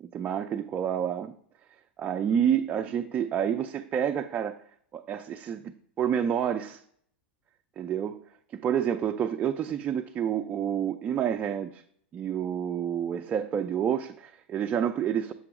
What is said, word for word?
A gente marca de colar lá. Aí a gente, aí você pega, cara, esses pormenores, entendeu? Que, por exemplo, eu tô, eu tô sentindo que o, o In My Head e o Except by the Ocean, ele já não, ele só